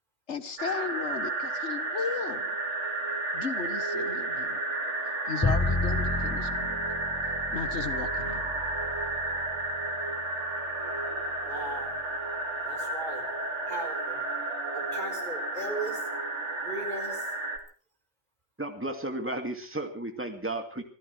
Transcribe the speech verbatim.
and stand on it, because he will do what he said he'll do. He's already done the finished work. Now just walk it out. Wow, that's right. Powerful. Apostle Ellis, greet us. God bless everybody. We thank God for